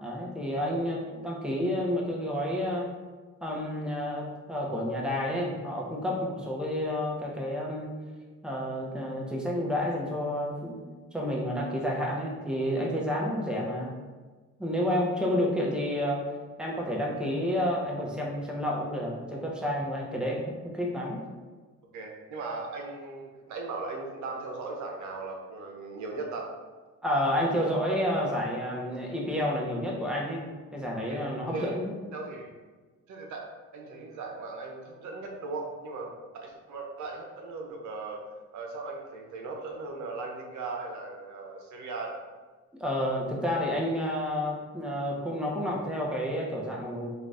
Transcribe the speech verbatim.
Đấy, thì anh ờ, đăng ký ờ, mấy cái gói ờ, ừm, ờ, ờ, của nhà đài ấy, họ cung cấp một số cái ờ, cái cái ừm, ờ, ờ, chính sách ưu đãi dành cho cho mình mà đăng ký dài hạn ấy, thì anh thấy giá nó cũng rẻ mà. Nếu mà em chưa có điều kiện thì ờ, em có thể đăng ký, ờ, em có thể xem xem lậu cũng được trên website, nhưng mà anh cái đấy anh không khuyến khích lắm. Ok, nhưng mà anh nãy anh bảo là anh đang theo dõi giải nào là ừ, nhiều nhất ta? Ờ, anh theo dõi ờ, giải ừm, e pê lờ là nhiều nhất của anh ấy, cái giải đấy ờ, Thế nó hấp thế dẫn. theo thì thế thì tại anh thấy giải Ngoại hạng Anh hấp dẫn nhất đúng không? Nhưng mà tại sao nó lại hấp dẫn hơn được ờ, ờ, sao anh thấy thấy nó hấp dẫn hơn là La Liga hay là uh, Serie A nhỉ? Ờ, thực ra thì anh ờ, ờ, cũng nó cũng nằm theo cái kiểu dạng